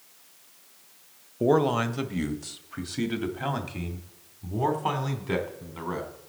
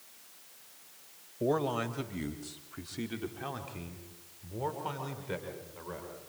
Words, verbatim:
Four lines of youths preceded a palanquin more finely decked than the rest.